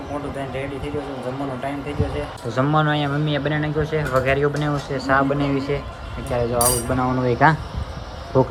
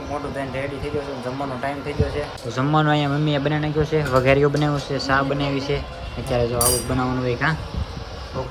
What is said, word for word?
મોટું થઈને રેડી થઈ ગયો છે, જમવાનો ટાઈમ થઈ ગયો છે. તો જમવાનું અહીંયા મમ્મીએ બનાવી નાખ્યો છે, વઘારીઓ બનાવ્યો છે, શા બનાવી છે. અત્યારે જો આવું જ બનાવવાનું હોય કાં